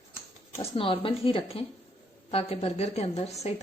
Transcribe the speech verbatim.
बस नॉर्मल ही रखें ताकि बर्गर के अंदर सही